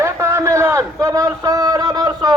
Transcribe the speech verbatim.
এটা মিলান তোমার সর আমার সর।